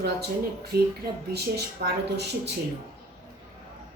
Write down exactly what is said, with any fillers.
রচনায় গ্রিকরা বিশেষ পারদর্শী ছিল।